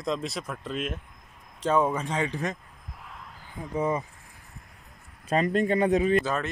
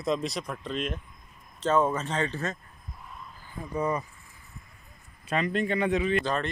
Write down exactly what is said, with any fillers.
तो अभी से फट रही है, क्या होगा नाइट में। तो कैंपिंग करना ज़रूरी है। झाड़ी